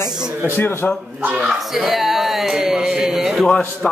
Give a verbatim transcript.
Hey, Sirasan? Ja. Du hast